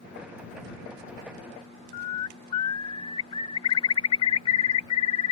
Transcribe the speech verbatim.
(no speech)